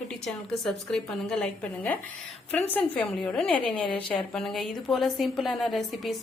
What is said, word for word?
YouTube சேனலுக்கு subscribe பண்ணுங்க, like பண்ணுங்க, ஃப்ரெண்ட்ஸ் அண்ட் ஃபேமிலியோட நிறைய நிறைய ஷேர் பண்ணுங்க. இது போல சிம்பிளான ரெசிபிஸ்